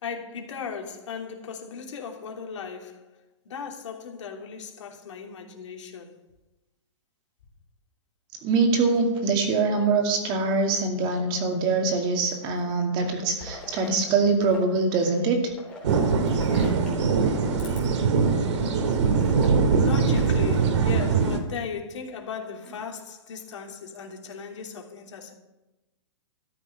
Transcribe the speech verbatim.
I, it does, and the possibility of other life. That's something that really sparks my imagination. Me too. The sheer number of stars and planets out there suggests uh, that it's statistically probable, doesn't it? Logically, yes, but then you think about the vast distances and the challenges of interstellar